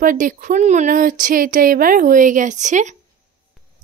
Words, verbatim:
পর দেখুন মনে হচ্ছে এটা এবার হয়ে গেছে।